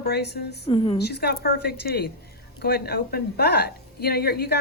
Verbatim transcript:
braces. Mm-hmm. She's got perfect teeth. Go ahead and open, but you know, you're, you got